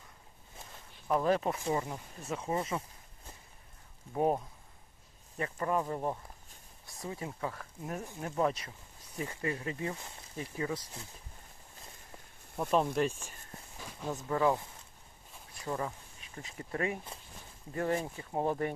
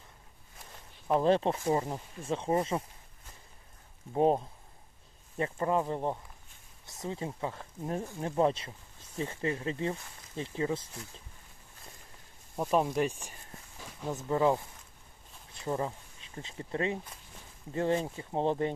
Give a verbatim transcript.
Але повторно заходжу, бо, як правило, в сутінках не, не бачу всіх тих грибів, які ростуть. А там десь назбирав вчора штучки три біленьких, молоденьких.